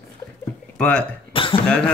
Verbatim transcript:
But that